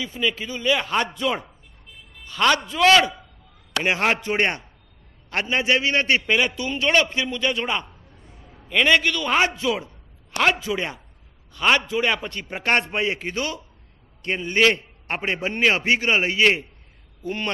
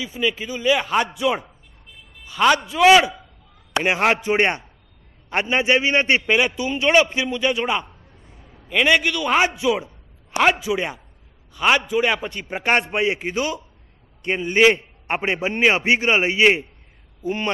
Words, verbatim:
ને કીધું લે હાથ જોડ, હાથ જોડ. એને હાથ જોડ્યા. આજના જેવી નથી, પહેલે તુમ જોડો ફિર મુજે જોડા. એને કીધું હાથ જોડ, હાથ જોડ્યા. હાથ જોડ્યા પછી પ્રકાશભાઈએ કીધું કે લે આપણે બંને અભિગ્રહ લઈએ. ઉમ્મત